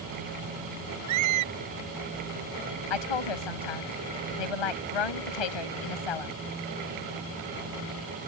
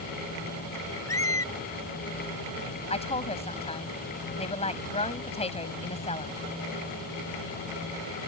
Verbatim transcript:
I told her sometimes they were like thrown potatoes in a cellar.